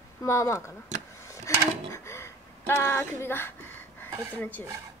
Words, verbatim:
まあまあかな。あー、首が。えっとね、注意。